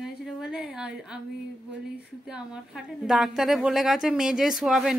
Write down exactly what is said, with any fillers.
বলে আমি বলি শুতে আমার খাটে ডাক্তারে বলে গেছে মেজে শোয়াবে